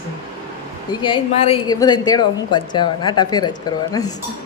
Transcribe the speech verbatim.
એ કે મારે એ કે બધાને તેડવા મૂકવા જ જવાના આટા ફેર જ કરવાના.